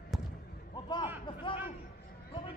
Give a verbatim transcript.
Опа! На вправо!